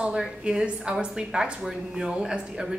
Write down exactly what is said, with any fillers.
Color is our sleep bags. We're known as the original